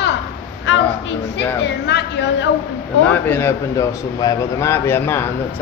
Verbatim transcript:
I was right, sitting, there might be an open door. There might be an open door somewhere, but there might be a man that's